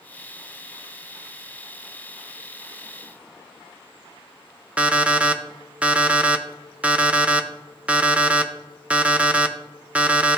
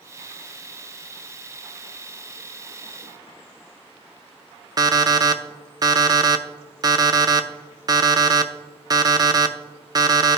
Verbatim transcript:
(no speech)